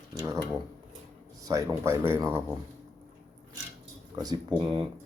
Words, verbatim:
นะครับผมใส่ลงไปเลยนะครับผมก็สิปรุง